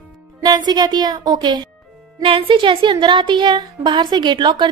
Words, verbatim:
Nancy कहती है okay. Nancy जैसी अंदर आती है बाहर से गेट लॉक कर